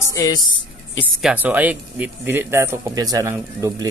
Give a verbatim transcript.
is iska. So ay delete na to kumpiyansa ng duplicate.